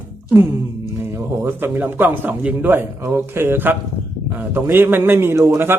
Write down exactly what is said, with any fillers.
อืมนี่โอ้โหมีลำกล้องสองยิงด้วยโอเคครับอ่าตรงนี้มันไม่มีรูนะครับ